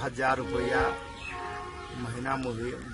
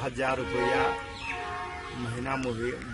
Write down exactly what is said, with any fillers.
हजार रुपया महीना में